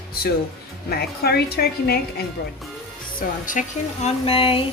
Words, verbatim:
to my curry turkey neck and broth. So I'm checking on my